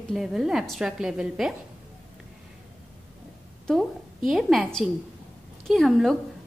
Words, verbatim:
Level, abstract level पे। तो ये मैचिंग कि हम लोग